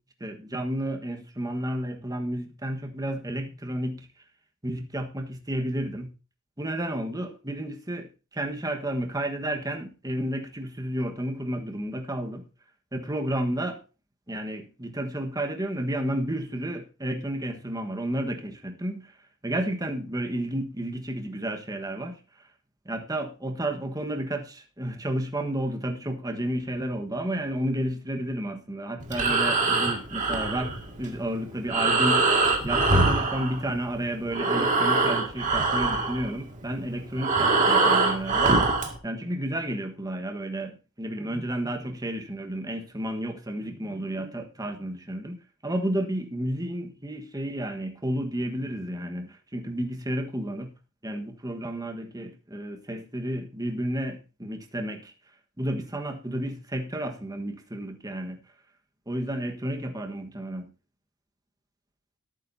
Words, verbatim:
işte canlı enstrümanlarla yapılan müzikten çok biraz elektronik müzik yapmak isteyebilirdim. Bu neden oldu? Birincisi, kendi şarkılarımı kaydederken evimde küçük bir stüdyo ortamı kurmak durumunda kaldım. Ve programda yani gitarı çalıp kaydediyorum da bir yandan bir sürü elektronik enstrüman var. Onları da keşfettim. Ve gerçekten böyle ilgi, ilgi çekici güzel şeyler var. Hatta o tarz, o konuda birkaç çalışmam da oldu. Tabii çok acemi şeyler oldu ama yani onu geliştirebilirim aslında. Hatta böyle mesela rock ağırlıklı bir albüm yaptığım bir tane araya böyle elektronik bir şey katmayı düşünüyorum. Ben elektronik yapıyorum. Yani çünkü güzel geliyor kulağa ya, böyle ne bileyim, önceden daha çok şey düşünürdüm. Enstrüman yoksa müzik mi olur ya tarzını düşünürdüm. Ama bu da bir müziğin bir şeyi, yani kolu diyebiliriz yani. Çünkü bilgisayarı kullanıp yani bu programlardaki e, sesleri birbirine mixlemek, bu da bir sanat, bu da bir sektör aslında, mixerlık yani. O yüzden elektronik yapardım muhtemelen.